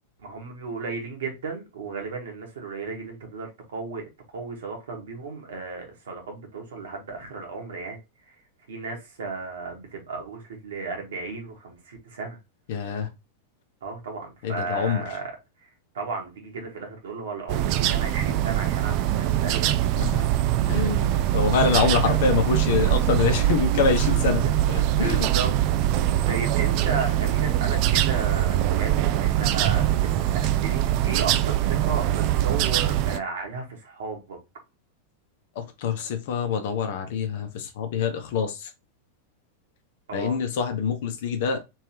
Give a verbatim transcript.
ما هم بيبقوا قليلين جدا، وغالبا الناس القليلة دي اللي انت تقدر تقوي تقوي صداقتك بيهم. آه، الصداقات بتوصل لحد آخر العمر يعني. في ناس آه، بتبقى وصلت لأربعين وخمسين سنة. ياه. اه طبعا. ف ايه ده ده عمر. طبعا بتيجي كده في الآخر تقول له هو العمر كان عشرين سنة عشان أعمل الكلام ده. هو فعلا العمر حرفيا ما فيهوش اكتر من عشرين من كام عشرين سنه. بالظبط. طيب انت خليني أسألك كده سؤال، انت تحكيلي ايه أكتر صفة بتدور آه، عليها في صحابك؟ اكتر صفه بدور عليها في صحابي هي الاخلاص، اه. لان صاحب المخلص ليه ده